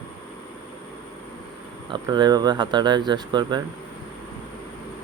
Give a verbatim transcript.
আপনারা এভাবে হাতাটা অ্যাডজাস্ট করবেন।